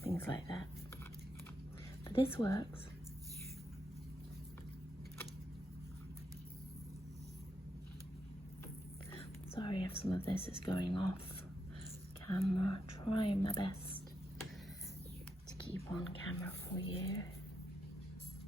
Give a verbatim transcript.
things like that. But this works. Sorry if some of this is going off camera. Trying my best to keep on camera for you.